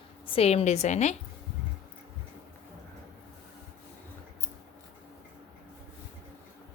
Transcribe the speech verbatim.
Same డిజైనే.